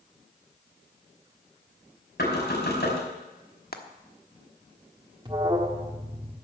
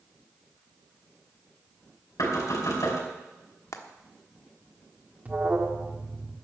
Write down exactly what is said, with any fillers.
(no speech)